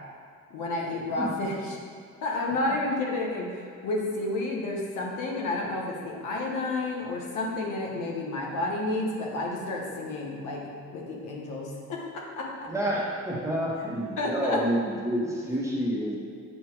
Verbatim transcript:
when I eat raw fish. I'm not even kidding. With seaweed, there's something, and I don't know if it's the iodine or something in it maybe my body needs, but I just start singing like with the angels. No, dude, sushi is